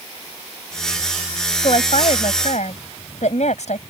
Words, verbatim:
So I fired my frag, but next I